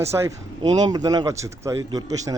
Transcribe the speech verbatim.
Sahip on on bir tane kaçırdık dayı. dört beş tane